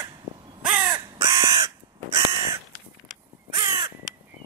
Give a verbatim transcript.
(no speech)